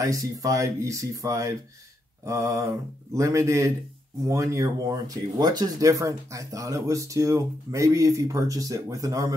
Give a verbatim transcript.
I C five, E C five, uh, limited one-year warranty. What's is different? I thought it was two. Maybe if you purchase it with an Arma